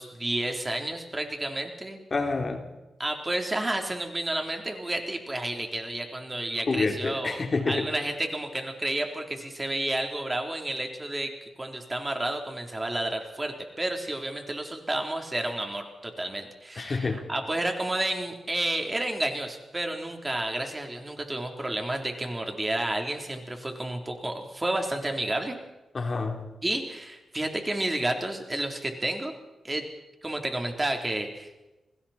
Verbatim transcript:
diez años prácticamente. Ajá, Ah, pues, ajá, se nos vino a la mente juguete y pues ahí le quedó ya cuando ya juguete. creció. Alguna gente como que no creía porque sí se veía algo bravo en el hecho de que cuando está amarrado comenzaba a ladrar fuerte, pero si obviamente lo soltábamos era un amor totalmente. Ah, pues era como de, en- eh, era engañoso, pero nunca, gracias a Dios, nunca tuvimos problemas de que mordiera a alguien, siempre fue como un poco, fue bastante amigable. Ajá, Y fíjate que mis gatos, eh, los que tengo, eh, como te comentaba, que